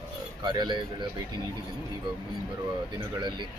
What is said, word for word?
ಕಾರ್ಯಾಲಯಗಳ ಭೇಟಿ ನೀಡಿದ್ದೀನಿ. ಈಗ ಮುಂಬರುವ ದಿನಗಳಲ್ಲಿ